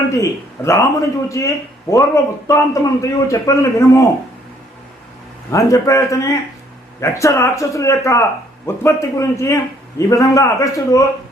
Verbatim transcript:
రాముని చూచి పూర్వ వృత్తాంతమంతయు చెప్పదని వినుము అని చెప్పేతని యక్ష రాక్షసుల యొక్క ఉత్పత్తి గురించి ఈ విధంగా అగస్త్యుడు